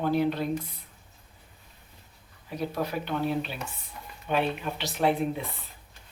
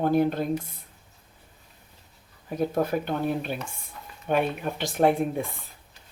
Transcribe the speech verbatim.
onion rings. I get perfect onion rings. Why? After slicing this.